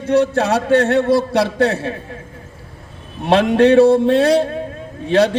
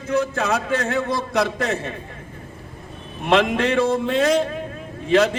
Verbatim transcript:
जो चाहते हैं वो करते हैं। मंदिरों में यदि